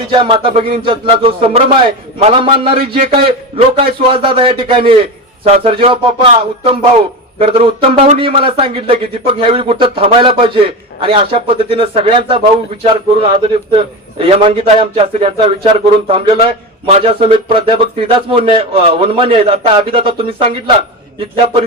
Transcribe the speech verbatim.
माता भगिनींच्यातला जो संभ्रम आहे, मला मानणारे जे काही लोक आहेत, सुहासदादा या ठिकाणी, सर्जेराव पप्पा, उत्तम भाऊ, तर उत्तम भाऊनी मला सांगितलं की दीपक ह्यावेळी कुठं थांबायला पाहिजे आणि अशा पद्धतीने सगळ्यांचा भाऊ विचार करून आदरयुक्त यमांकिताई आमच्या असतील यांचा विचार करून थांबलेला आहे. माझ्या समेत प्राध्यापक श्रीदास मोहने वनमाने आहेत. आता अभिदाता तुम्ही सांगितला इथल्या